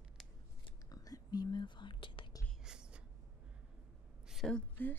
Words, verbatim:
Let me move on to the case. So this